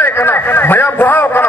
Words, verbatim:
भैया बुहाओ